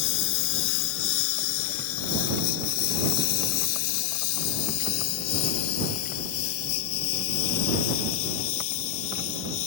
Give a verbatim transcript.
(no speech)